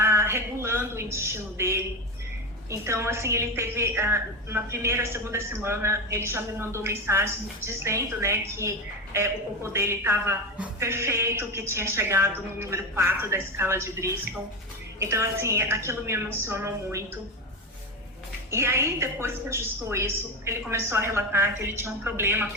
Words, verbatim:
regulando o intestino dele. Então, assim, ele teve, na primeira, segunda semana, ele já me mandou mensagem dizendo, né, que é, o cocô dele estava perfeito, que tinha chegado no número quatro da escala de Bristol. Então, assim, aquilo me emocionou muito. E aí, depois que ajustou isso, ele começou a relatar que ele tinha um problema